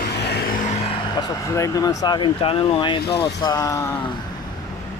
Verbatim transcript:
pasubscribe naman sa akin channel mga idol sa